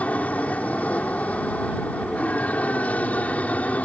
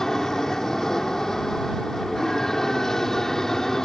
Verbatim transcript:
(no speech)